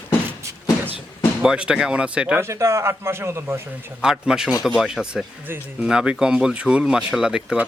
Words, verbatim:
বয়সটা কেমন আছে এটা? এটা আট মাসের মতো বয়স হবে ইনশাআল্লাহ। আট মাসের মতো বয়স আছে। জি জি। নাভি কম্বল ঝুল মাশাআল্লাহ দেখতে পাচ্ছেন।